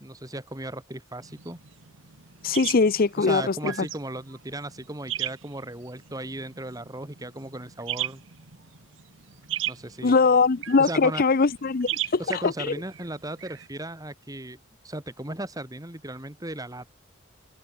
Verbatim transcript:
No sé si has comido arroz trifásico. Sí, sí, sí he comido o sea, arroz como trifásico. Así, como lo, lo tiran así como y queda como revuelto ahí dentro del arroz y queda como con el sabor... No sé si... No, no o sea, creo que a, me gustaría. O sea, con sardina enlatada te refieres a que... O sea, te comes la sardina literalmente de la lata.